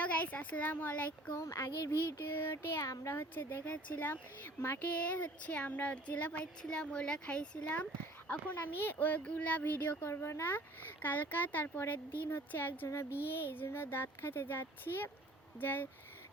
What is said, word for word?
Hello guys, আসসালামু আলাইকুম। আগের ভিডিওতে আমরা হচ্ছে দেখাচ্ছিলাম মাঠে হচ্ছে আমরা জেলা পাইছিলাম, ওইগুলা খাইছিলাম। এখন আমি ওইগুলা ভিডিও করব না। কালকা তারপরের দিন হচ্ছে একজনের বিয়ে, এই জন্য দাঁত খাইতে যাচ্ছি। যা